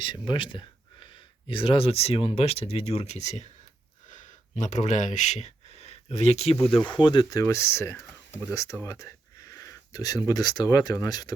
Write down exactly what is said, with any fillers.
Бачите? І зразу ці, вон, бачите, дві дюрки ці направляючі, в які буде входити ось це, буде ставати. Тобто він буде ставати у нас в